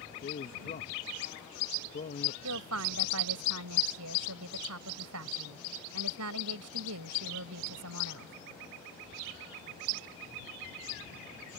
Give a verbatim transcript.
You'll find that by this time next year, she'll be the top of the fashion world. And if not engaged to you, she will be to someone else.